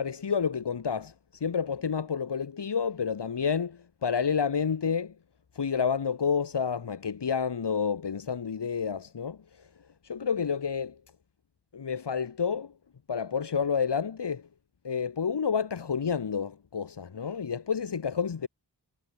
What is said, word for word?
Parecido a lo que contás, siempre aposté más por lo colectivo, pero también paralelamente fui grabando cosas, maqueteando, pensando ideas, ¿no? Yo creo que lo que me faltó para poder llevarlo adelante, eh, porque uno va cajoneando cosas, ¿no? Y después ese cajón se te